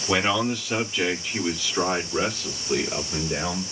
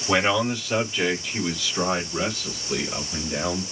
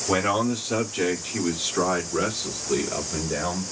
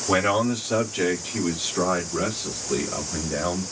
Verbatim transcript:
When on the subject, he would stride restlessly up and down